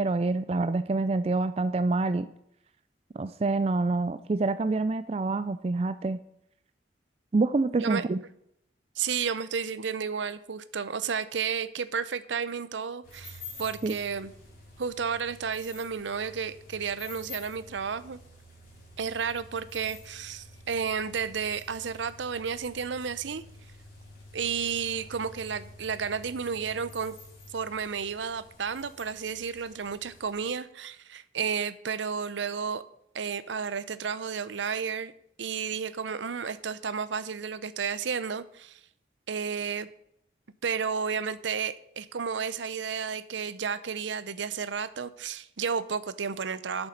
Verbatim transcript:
quiero ir. La verdad es que me he sentido bastante mal. No sé, no, no. Quisiera cambiarme de trabajo, fíjate. ¿Vos cómo te Yo me, sentís? sí, yo me estoy sintiendo igual, justo. O sea, qué, qué perfect timing todo, Sí. porque justo ahora le estaba diciendo a mi novio que quería renunciar a mi trabajo. Es raro porque eh, desde hace rato venía sintiéndome así y como que la- las ganas disminuyeron conforme me iba adaptando, por así decirlo, entre muchas comillas. Eh, pero luego eh, agarré este trabajo de Outlier y dije como, "Mm, esto está más fácil de lo que estoy haciendo". Eh, pero obviamente es como esa idea de que ya quería desde hace rato. Llevo poco tiempo en el trabajo.